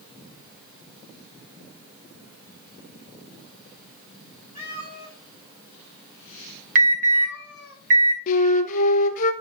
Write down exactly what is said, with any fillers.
(no speech)